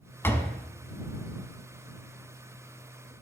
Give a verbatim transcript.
(no speech)